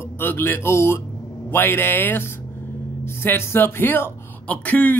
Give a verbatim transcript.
ugly old white ass sets up here accused